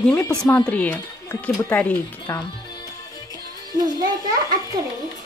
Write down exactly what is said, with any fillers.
Сними, посмотри, какие батарейки там. Нужно это открыть.